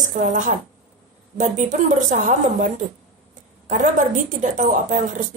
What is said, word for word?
kelelahan. Barbie pun berusaha membantu, karena Barbie tidak tahu apa yang harus